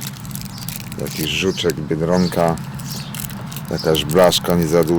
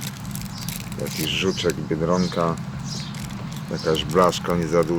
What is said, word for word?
Jakiś żuczek, biedronka, jakaś blaszka nie za duża.